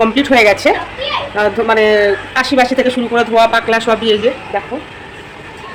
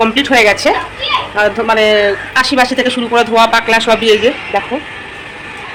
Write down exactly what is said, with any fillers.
complete হয়ে গেছে, মানে আশি বাসি থেকে শুরু করে ধোয়া পাকলা সবই এই যে দেখো